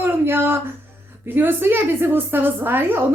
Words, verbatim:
Ya biliyorsun ya bizim ustamız var ya, onu